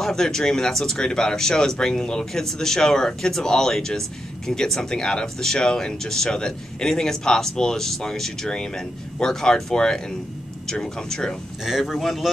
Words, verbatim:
have their dream, and that's what's great about our show, is bringing little kids to the show, or kids of all ages can get something out of the show and just show that anything is possible as long as you dream and work hard for it, and dream will come true. Everyone loves